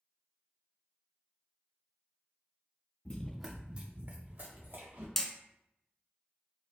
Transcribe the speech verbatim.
(no speech)